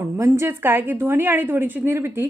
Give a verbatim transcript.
म्हणजेच काय की ध्वनी आणि ध्वनीची निर्मिती